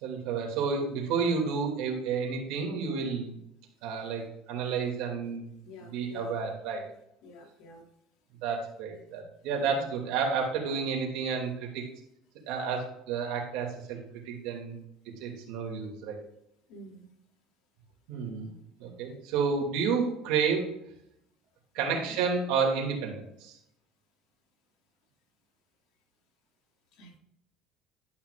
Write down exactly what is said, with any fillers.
Self-aware. So before you do a- anything, you will uh, like analyze and Yeah, be yeah, aware, right? yeah, yeah. That's great. That, yeah, that's good. A- After doing anything and critics uh, as uh, act as a self-critic, then it's it's no use, right? Mm. Hmm. Okay. So, do you crave connection or independence? I